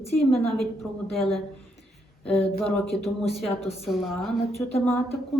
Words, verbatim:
Ми навіть проводили два роки тому свято села на цю тематику.